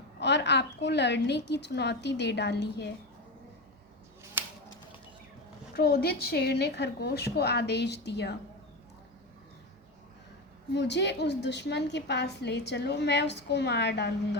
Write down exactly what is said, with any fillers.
और आपको लड़ने की चुनौती दे डाली है। क्रोधित शेर ने खरगोश को आदेश दिया, मुझे उस दुश्मन के पास ले चलो, मैं उसको मार डालूंगा।